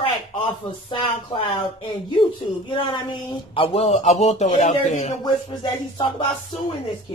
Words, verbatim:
track off of SoundCloud and YouTube. You know what I mean? I will. I will throw it and out there. And there's even whispers that he's talking about suing this kid.